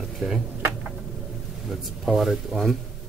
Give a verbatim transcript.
Okay, let's power it on.